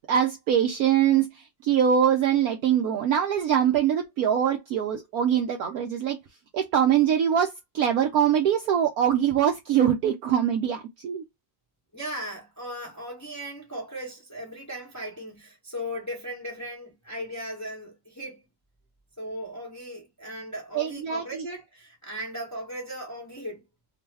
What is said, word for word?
as patience, chaos, and letting go. Now let's jump into the pure chaos. Augie and the cockroaches. Like if Tom and Jerry was clever comedy, so Augie was chaotic comedy actually. Yeah, uh, Augie and Cockroach every time fighting. So different, different ideas and hit. So Augie and Augie cockroach Exactly. hit and uh, cockroach uh, Augie hit.